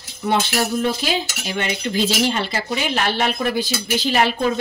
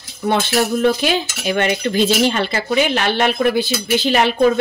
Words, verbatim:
মশলাগুলোকে এবার একটু ভেজে নিই হালকা করে, লাল লাল করে, বেশি বেশি লাল করবে